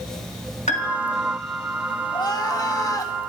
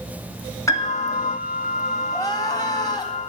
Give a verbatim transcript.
(no speech)